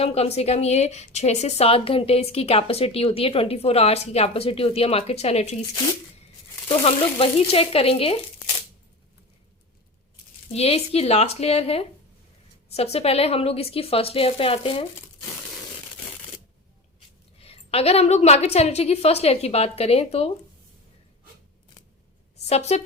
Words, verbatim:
कम कम से कम ये छः से सात घंटे इसकी कैपेसिटी होती है, ट्वेंटी फोर आवर्स की कैपेसिटी होती है मार्केट सैनिटरीज की। तो हम लोग वही चेक करेंगे। ये इसकी लास्ट लेयर है। सबसे पहले हम लोग इसकी फर्स्ट लेयर पे आते हैं। अगर हम लोग मार्केट सैनिटरी की फर्स्ट लेयर की बात करें तो सबसे